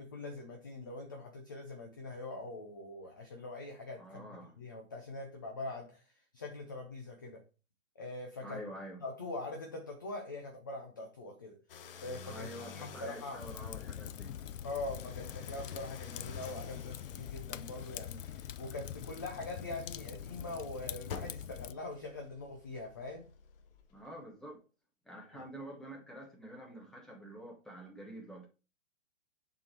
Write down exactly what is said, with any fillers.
يكون لازمتين، لو انت ما حطيتش لازمتين هيقعوا، عشان لو اي حاجه هتكمل آه. ليها وبتاع، عشان هي بتبقى عباره عن شكل ترابيزه كده. آه فكانت أيوه، أيوه. تقطوع، عارف انت التقطوع، هي كانت عباره عن تقطوع كده. آه فكانت أيوه شكلها صح، عرفت بصراحه، أوي أنا أول الحاجات دي. اه فكانت شكلها بصراحه كان جميل قوي، وعجبني كتير جدا برضه يعني. وكانت كلها حاجات يعني قديمه، والواحد يستغلها ويشغل دماغه فيها، فاهم؟ آه بالضبط. يعني إحنا عندنا برضه هنا الكراسي بنعملها من الخشب اللي هو بتاع الجريد لو